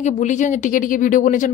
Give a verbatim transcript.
बुली टिके टिके वीडियो बने